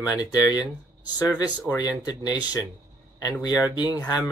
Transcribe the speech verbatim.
humanitarian, service-oriented nation, and we are being hammered